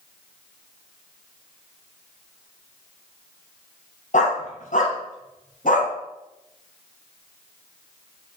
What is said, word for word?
(no speech)